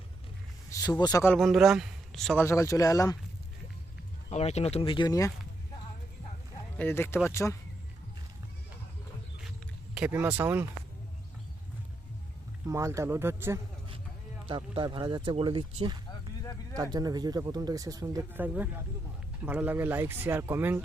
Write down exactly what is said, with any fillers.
শুভ সকাল বন্ধুরা, সকাল সকাল চলে এলাম আবার একটা নতুন ভিডিও নিয়ে। এই যে দেখতে পাচ্ছ খেপিমা সাউন্ড, মালটা লোড হচ্ছে, তারপর ভাড়া যাচ্ছে বলে দিচ্ছি। তার জন্য ভিডিওটা প্রথম থেকে শেষ পর্যন্ত দেখতে থাকবে। ভালো লাগবে লাইক, শেয়ার, কমেন্ট